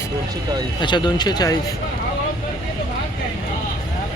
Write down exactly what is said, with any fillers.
दोनशे चाळीस. अच्छा दोनशे चाळीस.